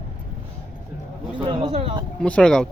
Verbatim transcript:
Musalgaon